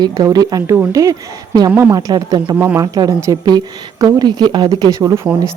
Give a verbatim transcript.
గౌరీ అంటూ ఉంటే మీ అమ్మ మాట్లాడుతుంటమ్మా మాట్లాడని చెప్పి గౌరీకి ఆదికేశవులు ఫోన్ ఇస్తారు.